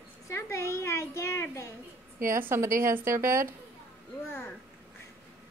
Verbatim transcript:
Somebody has their bed. Yeah, somebody has their bed? Look.